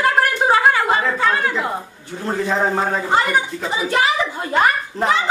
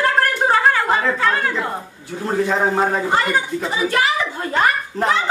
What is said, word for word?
करे तू रहा ना वो खावे ना तो झूठ मूठ के झगड़ा मारे लगे दिक्कत जा भैया